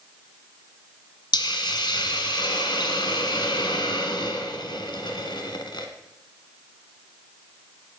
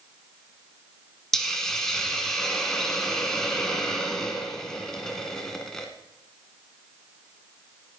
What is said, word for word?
(no speech)